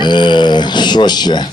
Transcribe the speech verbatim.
Е, що ще?